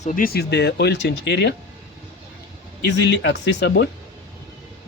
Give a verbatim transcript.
So this is the oil change area, easily accessible.